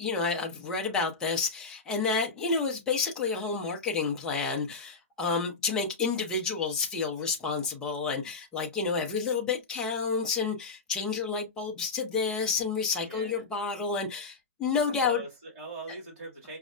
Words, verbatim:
you know, I, I've read about this, and that, you know, is basically a whole marketing plan um, to make individuals feel responsible and like, you know, every little bit counts and change your light bulbs to this and recycle your Yeah. bottle. And no doubt, Well, it's, well, at least in terms of change.